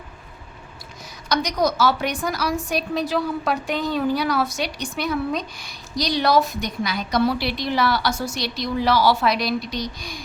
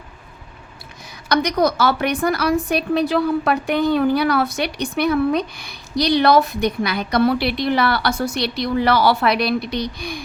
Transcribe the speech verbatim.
अब देखो operation on set में जो हम पढ़ते हैं यूनियन ऑफ सेट, इसमें हमें ये लॉ देखना है, commutative law, associative law of identity,